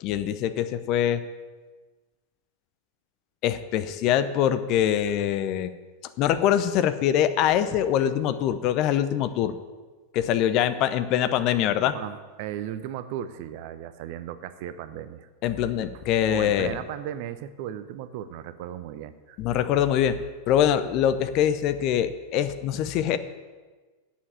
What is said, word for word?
Y él dice que ese fue especial porque no recuerdo si se refiere a ese o al último tour, creo que es al último tour, que salió ya en, en plena pandemia, ¿verdad? Ah, el último tour, sí, ya, ya saliendo casi de pandemia. En plan de, que... O en plena pandemia dices tú, el último tour, no recuerdo muy bien. No recuerdo muy bien, pero bueno, lo que es que dice que es, no sé si es